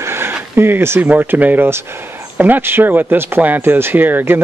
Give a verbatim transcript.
You can see more tomatoes. I'm not sure what this plant is here. Again,